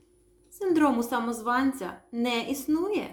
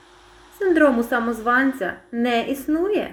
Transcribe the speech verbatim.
Синдрому самозванця не існує.